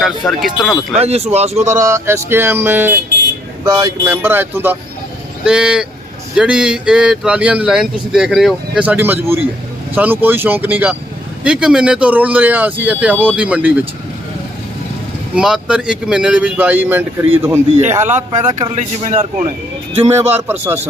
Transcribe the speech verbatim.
Sir sir ਕਿਸ ਤਰ੍ਹਾਂ ਦਾ ਮਸਲਾ ਹੈ? ਮੈਂ ji Subhash ਗੋਤਾਰਾ S K M ਦਾ ਇੱਕ ਮੈਂਬਰ ਆ ਇੱਥੋਂ ਦਾ, ਤੇ ਜਿਹੜੀ ਇਹ ਟਰਾਲੀਆਂ ਦੀ ਲਾਈਨ ਤੁਸੀਂ ਦੇਖ ਰਹੇ ਹੋ, ਇਹ ਸਾਡੀ ਮਜਬੂਰੀ ਹੈ। ਸਾਨੂੰ ਕੋਈ ਸ਼ੌਂਕ ਨਹੀਂਗਾ। ਇੱਕ ਮਹੀਨੇ ਤੋਂ ਰੁਲ ਰਿਹਾ ਅਸੀਂ ਇੱਥੇ ਹਬੋਰ ਦੀ ਮੰਡੀ ਵਿੱਚ, ਮਾਤਰ ਇੱਕ ਮਹੀਨੇ ਦੇ ਵਿੱਚ ਬਾਈ ਮਿੰਟ ਖਰੀਦ ਹੁੰਦੀ ਹੈ। ਇਹ ਹਾਲਾਤ ਪੈਦਾ ਕਰਨ ਲਈ ਜ਼ਿੰਮੇਵਾਰ ਕੌਣ ਹੈ? ਜ਼ਿੰਮੇਵਾਰ ਪ੍ਰਸ਼ਾਸਨ।